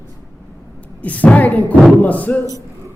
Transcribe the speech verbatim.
İsrail'in kurulması